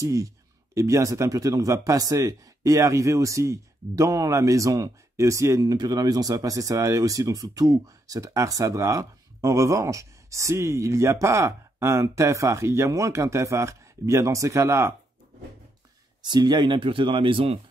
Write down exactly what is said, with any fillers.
si eh bien, cette impureté donc va passer et arriver aussi dans la maison, et aussi une impureté dans la maison, ça va passer, ça va aller aussi donc sous tout cette arsadra. En revanche, s'il n'y a pas un tefar, il y a moins qu'un tefar, eh bien dans ces cas-là, s'il y a une impureté dans la maison,